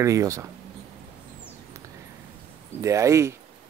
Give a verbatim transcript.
religiosa. De ahí